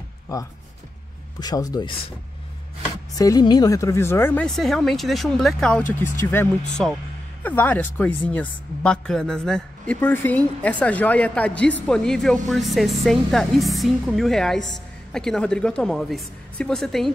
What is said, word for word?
Ó, puxar os dois. Você elimina o retrovisor, mas você realmente deixa um blackout aqui se tiver muito sol. É várias coisinhas bacanas, né? E por fim, essa joia tá disponível por sessenta e cinco mil reais aqui na Rodrigo Automóveis. Se você tem